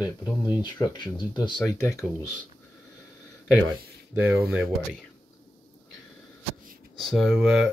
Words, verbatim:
But on the instructions it does say decals. Anyway, they're on their way. So uh,